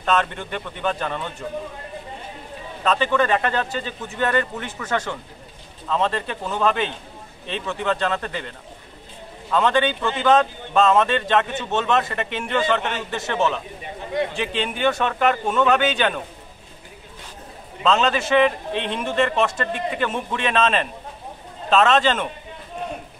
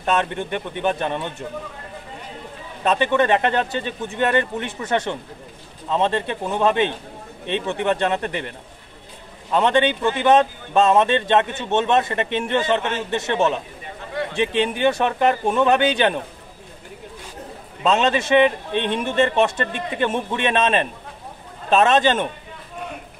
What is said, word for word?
তার বিরুদ্ধে প্রতিবাদ জানানোর জন্য। তাতে করে দেখা যাচ্ছে যে কুচবিহারের পুলিশ প্রশাসন আমাদেরকে কোনোভাবেই এই প্রতিবাদ জানাতে দেবে না। আমাদের এই প্রতিবাদ বা আমাদের যা কিছু বলবার সেটা কেন্দ্রীয় সরকারের উদ্দেশ্যে বলা, যে কেন্দ্রীয় সরকার কোনোভাবেই যেন বাংলাদেশের এই হিন্দুদের কষ্টের দিক থেকে মুখ ঘুরিয়ে না নেন, তারা যেন